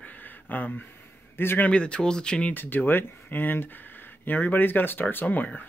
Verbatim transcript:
Um, these are going to be the tools that you need to do it, and you know, everybody's got to start somewhere.